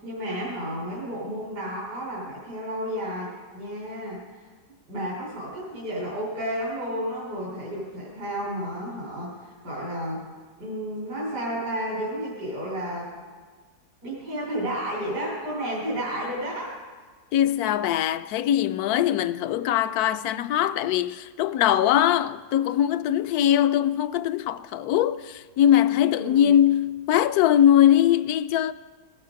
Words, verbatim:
Nhưng mà họ mấy bộ môn đó là phải theo lâu dài nha. Bà có sở thích như vậy là ok lắm luôn, nó vừa thể dục thể thao mà họ gọi là um, nói sao ta, giống như kiểu là đi theo thời đại vậy đó, cô nàng thời đại rồi đó. Chứ sao bà, thấy cái gì mới thì mình thử coi coi sao nó hot. Tại vì lúc đầu á tôi cũng không có tính theo, tôi cũng không có tính học thử, nhưng mà thấy tự nhiên quá trời người đi đi chơi